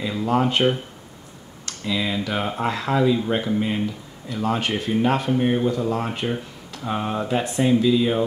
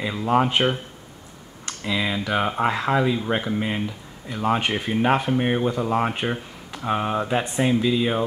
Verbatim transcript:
a launcher, and uh, I highly recommend a launcher. If you're not familiar with a launcher, uh, that same video